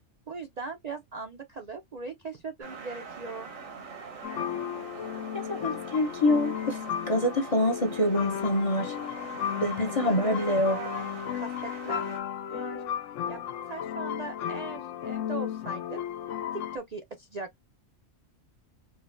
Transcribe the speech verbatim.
Bu yüzden biraz anda kalıp burayı keşfetmemiz gerekiyor. Keşfetmemiz gerekiyor. Üf, gazete falan satıyor bu insanlar. B P T haber bile yok. Kasetler var. Ya sen şu anda eğer evde olsaydın TikTok'u açacak.